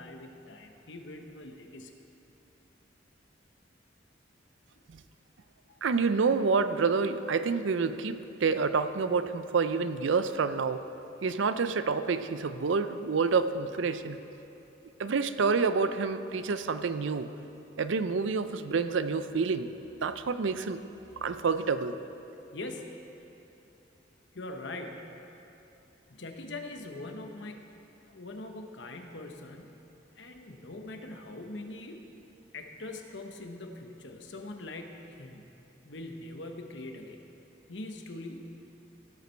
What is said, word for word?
die with time. He built a legacy. And you know what, brother? I think we will keep ta- uh, talking about him for even years from now. He's not just a topic, he's a world, world of inspiration. Every story about him teaches something new. Every movie of his brings a new feeling. That's what makes him unforgettable. Yes, you are right. Jackie Chan is one of my one of a kind person, and no matter how many actors comes in the future, someone like him will never be created again. He is truly